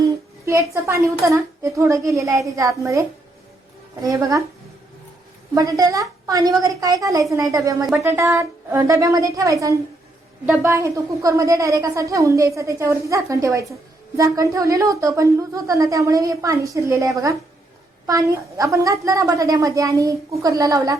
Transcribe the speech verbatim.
प्लेटचं पाणी होतं ना ते थोडं गेलेलं आहे त्याच्या आतमध्ये. तर हे बघा, बटाट्याला पाणी वगैरे काय घालायचं नाही डब्यामध्ये. बटाटा डब्यामध्ये ठेवायचा, डब्बा आहे तो कुकरमध्ये डायरेक्ट असा ठेवून द्यायचा, त्याच्यावरती झाकण ठेवायचं. झाकण ठेवलेलं होतं पण लूज होतं ना, त्यामुळे हे पाणी शिरलेलं आहे बघा. पाणी आपण घातलं ना बटाट्यामध्ये आणि कुकरला लावला